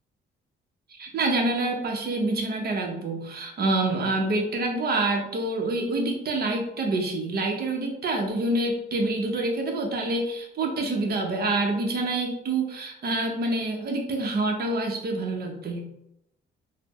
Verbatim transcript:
না, জানালার পাশে বিছানাটা রাখবো। আম, আহ, বেডটা রাখবো, আর তোর ওই ওই দিকটা লাইটটা বেশি, লাইটের ওই দিকটা দুজনের টেবিল দুটো রেখে দেবো, তাহলে পড়তে সুবিধা হবে। আর বিছানায় একটু আহ, মানে ওই দিক থেকে হাওয়াটাও আসবে, ভালো লাগবে।